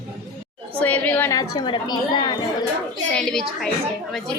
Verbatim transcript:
સો everyone, આ છે અમારા પીઝા અને સેન્ડવિચ ખાય છે.